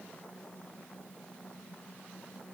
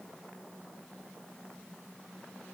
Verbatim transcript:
(no speech)